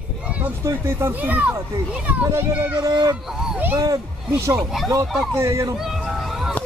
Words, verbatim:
Tam stoj ty, tam stoj Michal, ty. Berem, berem, berem. Ven, Míšo, jo, takhle jenom.